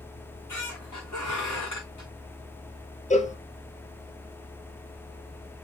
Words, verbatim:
(no speech)